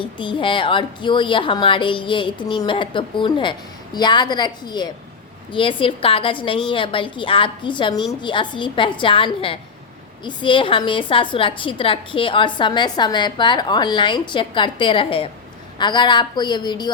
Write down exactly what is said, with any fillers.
मिलती है और क्यों यह हमारे लिए इतनी महत्वपूर्ण है। याद रखिए, ये सिर्फ कागज़ नहीं है बल्कि आपकी ज़मीन की असली पहचान है। इसे हमेशा सुरक्षित रखें और समय समय पर ऑनलाइन चेक करते रहें। अगर आपको ये वीडियो